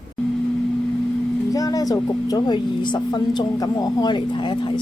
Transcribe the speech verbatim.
而家咧就焗咗佢二十分鐘，咁我開嚟睇一睇。